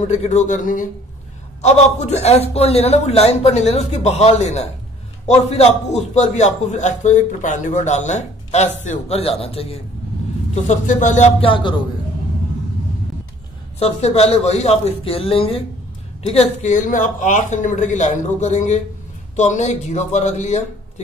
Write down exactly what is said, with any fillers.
Metre की draw करनी है। अब आपको जो एक्स पॉइंट लेना है ना वो लाइन पर नहीं लेना, उसके बाहर लेना है और फिर आपको उस पर भी आपको फिर एक्स पर परपेंडिकुलर डालना है, एस से होकर जाना चाहिए। तो सबसे पहले आप क्या करोगे, सबसे पहले वही आप स्केल लेंगे, ठीक है। स्केल में आप आठ सेंटीमीटर की लाइन ड्रॉ करेंगे। तो हमने एक जीरो पर रख लिया,